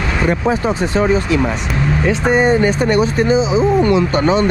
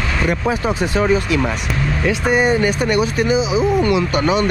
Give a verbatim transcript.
repuesto, accesorios y más. Este, este negocio tiene un montonón de